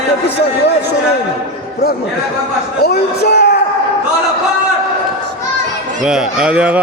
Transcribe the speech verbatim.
Bıçaklar sorayım. Bırakma. Oyuncu! Və Əliağa